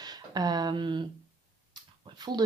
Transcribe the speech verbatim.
Um, voelde